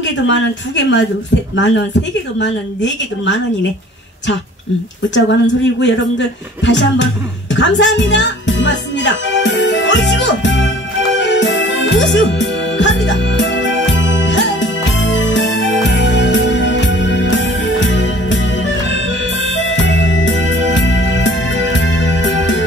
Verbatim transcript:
한 개도 만 원, 두 개만 만 원, 세 개도 만 원, 네 개도 만 원이네. 자, 음, 웃자고 하는 소리고 여러분들 다시 한번 감사합니다. 고맙습니다. 어이시고 우수 갑니다.